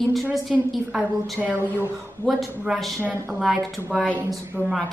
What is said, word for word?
interesting if I will tell you what Russians like to buy in supermarket.